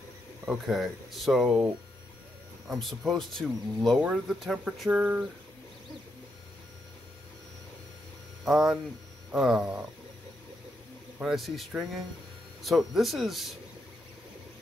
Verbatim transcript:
Okay, so I'm supposed to lower the temperature on uh, when I see stringing. So this is